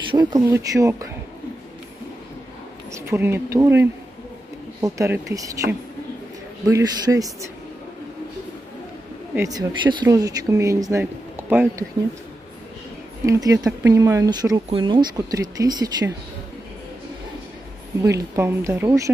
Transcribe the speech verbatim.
Большой каблучок с фурнитурой. Полторы тысячи. Были шесть. Эти вообще с розочками. Я не знаю, покупают их, нет. Вот я так понимаю, на широкую ножку три тысячи. Были, по-моему, дороже.